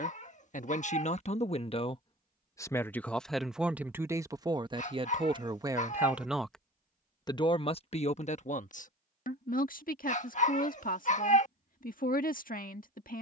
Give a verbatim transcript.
and when she knocked on the window, Smerdyakoff had informed him two days before that he had told her where and how to knock. The door must be opened at once. Milk should be kept as cool as possible. Before it is strained, the pan